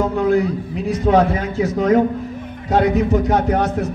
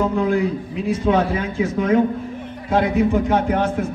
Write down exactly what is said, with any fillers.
domnului ministru Adrian Chesnoiu, care din păcate astăzi